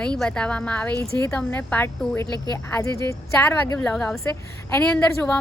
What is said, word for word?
અહીં બતાવવામાં આવે જે તમને પાર્ટ ટુ એટલે કે આજે જે ચાર વાગે વ્લોગ આવશે એની અંદર જોવા